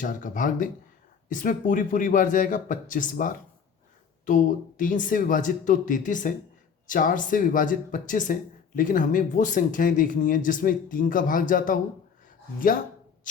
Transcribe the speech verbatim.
चार का भाग दें, इसमें पूरी पूरी बार जाएगा पच्चीस बार, तो तीन से विभाजित तो तैंतीस है, चार से विभाजित पच्चीस है, लेकिन हमें वो संख्याएं देखनी है जिसमें तीन का भाग जाता हो या